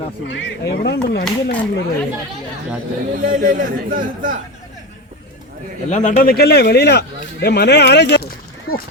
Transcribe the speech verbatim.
എവിടെ ഉണ്ടല്ലോ അഞ്ചെല്ലാം കണ്ടുള്ളൂ. എല്ലാം നട്ട നിക്കല്ലേ വെളിയില മന ആരെ